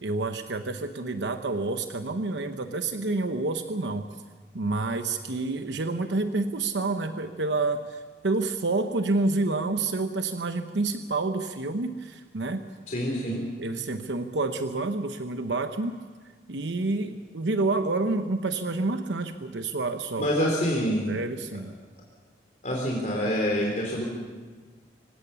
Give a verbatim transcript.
Eu acho que até foi candidata ao Oscar, não me lembro até se ganhou o Oscar ou não, mas que gerou muita repercussão, né? pe- Pela, pelo foco de um vilão ser o personagem principal do filme, né? Sim, sim. Ele sempre foi um coadjuvante do filme do Batman e virou agora um, um personagem marcante por ter sua, sua Mas própria assim, série, sim. assim, cara, é em questão